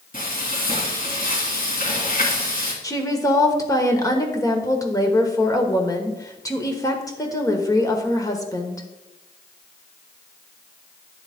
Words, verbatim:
She resolved by an unexampled labor for a woman to effect the delivery of her husband.